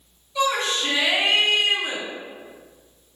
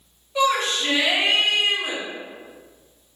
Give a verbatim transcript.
For shame!